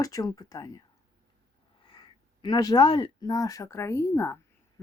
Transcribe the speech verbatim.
В чому питання? На жаль, наша країна